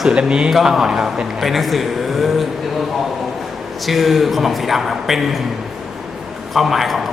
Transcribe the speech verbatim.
หนังสือเล่มนี้ฟังหน่อยครับเป็นเป็นหนังสือชื่อความหวังสีดำครับเป็นความหมายของ